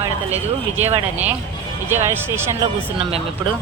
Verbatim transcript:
పడతలేదు. విజయవాడనే, విజయవాడ స్టేషన్లో కూర్చున్నాం మేము ఇప్పుడు.